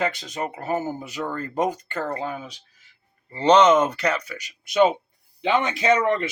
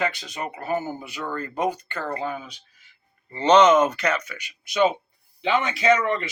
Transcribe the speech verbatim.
Texas, Oklahoma, Missouri, both Carolinas love catfishing. So down in Cattaraugus